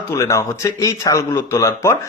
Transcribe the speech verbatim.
তুলে নেওয়া হচ্ছে। এই ছালগুলো তোলার পর